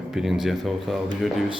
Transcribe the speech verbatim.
Birinci yataq otağıdır, gördüyünüz